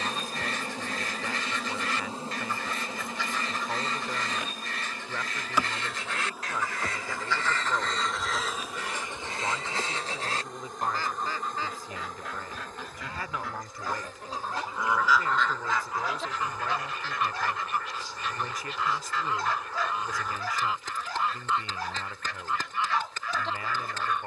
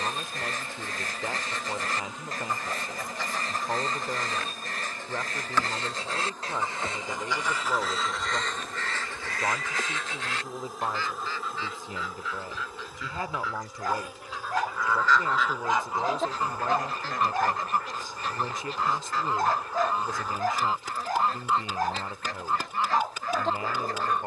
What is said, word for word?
enormous magnitude was set before the Phantom of Manchester and followed the baronet, who after being momentarily crushed under the weight of the blow was instructed, gone to seek his usual advisor, Lucien Debray. He had not long to wait. Directly afterwards, the door was opened wide enough to admit her, and when she had passed through, it was again shut, being being not a code. A man and not a